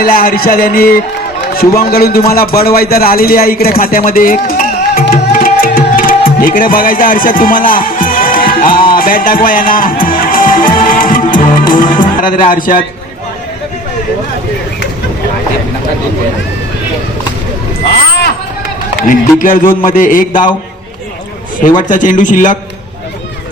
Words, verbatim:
हर्षद यांनी शुभम कडून तुम्हाला बडवायझर आलेली आहे इकडे खात्यामध्ये. इकडे बघायचं हर्षद तुम्हाला बॅट दाखवा यांना. हर्षद डिक्लेअर झोन मध्ये एक धाव. शेवटचा चेंडू शिल्लक.